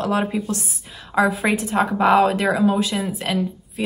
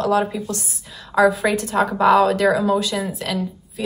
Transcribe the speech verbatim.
A lot of people are afraid to talk about their emotions and